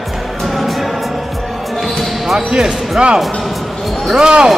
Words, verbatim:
Tak jest, bravo! Bravo!